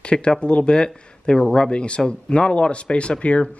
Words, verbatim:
kicked up a little bit. They were rubbing, so not a lot of space up here.